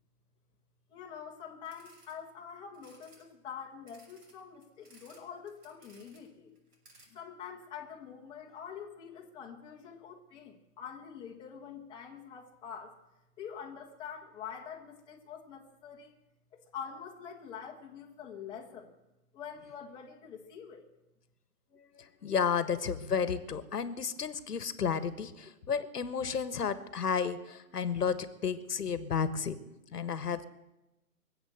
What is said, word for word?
You know, sometimes else I have noticed is that lessons from mistakes don't always come immediately. Sometimes at the moment, all you feel is confusion or pain. Only later, when times has passed, do you understand why that mistake was necessary? It's almost like life reveals the lesson when you are ready to receive it. Yeah, that's a very true. And distance gives clarity when emotions are high and logic takes a backseat. And I have